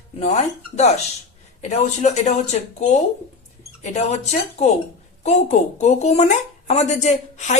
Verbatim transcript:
নয় দশ। এটা হচ্ছিল এটা হচ্ছে কৌ, এটা হচ্ছে কৌ। কৌ কৌ কৌ কৌ মানে আমাদের যে হাই